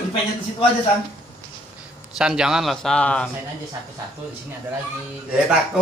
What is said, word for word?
Pengen di situ aja, San. San, janganlah, San. Rasain aja satu-satu, di sini ada lagi. Ya, takut.